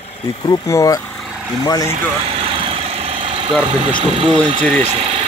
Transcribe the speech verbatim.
и крупного, и маленького карпика, чтобы было интереснее.